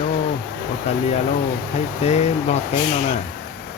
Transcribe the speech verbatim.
ô ô ta lia lô thấy tên bọt tên nó nè